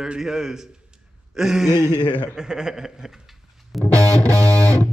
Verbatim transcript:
Dirty hose. Yeah.